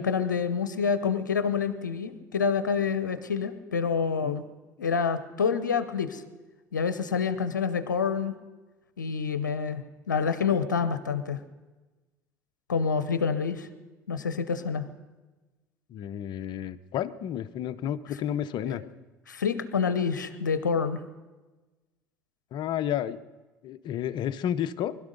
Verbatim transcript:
canal de música como, que era como el M T V, que era de acá de, de Chile, pero era todo el día clips. Y a veces salían canciones de Korn y me, la verdad es que me gustaban bastante. Como Freak on a Leash, no sé si te suena. Eh, ¿cuál? No, no, creo que no me suena. Freak on a Leash de Korn. Ah, ya. Eh, ¿Es un disco?